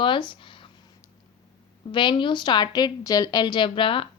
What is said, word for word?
because when you started algebra